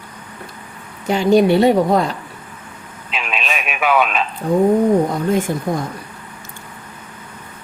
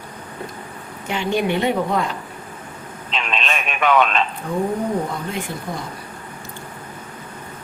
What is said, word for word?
จ้าเน้นไหนเลยบ่พ่อเน้นไหนเลยคือก่อนนะโอ้เอาเลยสันพ่อ